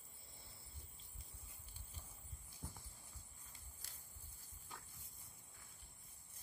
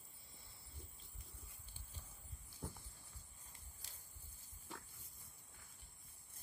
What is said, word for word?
(no speech)